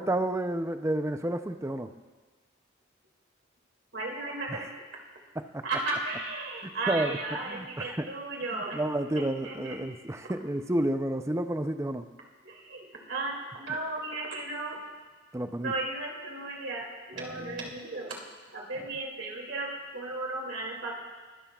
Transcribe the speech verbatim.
¿El estado de, de Venezuela fuiste o no? ¿Cuál es el mejor? Ay, qué tuyo. No, mentira, el, el, el Zulia, pero ¿sí lo conociste o no? Ah, no, mira que no. Te lo perdí. Soy una Zulia. No, no, no. Está pendiente. Yo me quiero comer unos grandes pasos.